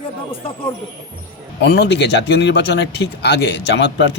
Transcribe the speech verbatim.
ব্যবস্থা করবে। অন্যদিকে জাতীয় নির্বাচনের ঠিক আগে জামাত প্রার্থী